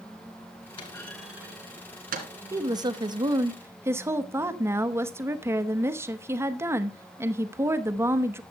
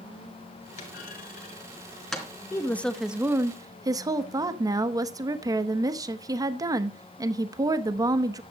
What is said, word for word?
Heedless of his wound, his whole thought now was to repair the mischief he had done, and he poured the balmy